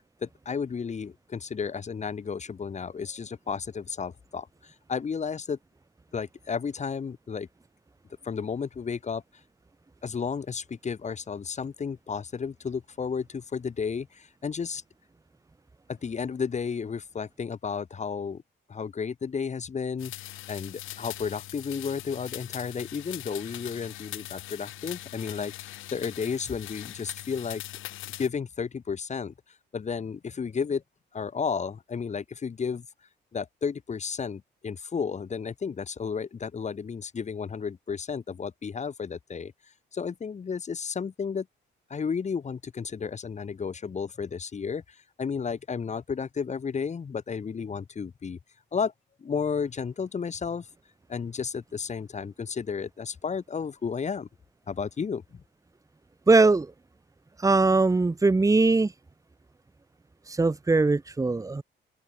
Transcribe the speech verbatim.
that I would really consider as a non-negotiable now is just a positive self-talk. I realize that like every time, like th- from the moment we wake up, as long as we give ourselves something positive to look forward to for the day, and just at the end of the day reflecting about how how great the day has been and how productive we were throughout the entire day, even though we weren't really that productive. I mean, like, there are days when we just feel like giving thirty percent, but then if we give it our all, I mean, like, if we give that thirty percent in full, then I think that's already that already means giving one hundred percent of what we have for that day. So I think this is something that I really want to consider as a non-negotiable for this year. I mean, like, I'm not productive every day, but I really want to be a lot more gentle to myself and just at the same time consider it as part of who I am. How about you? Well, um, for me, self care ritual.